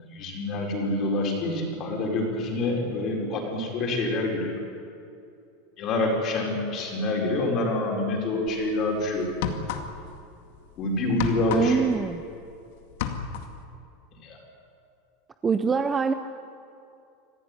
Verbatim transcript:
Yüz binlerce uydu dolaştığı için arada gökyüzüne böyle atmosfere şeyler giriyor. Yanarak düşen cisimler geliyor. Onlara bir meteor şey daha düşüyor. Bir uydu daha düşüyor. Hmm. Yani. Uydular hala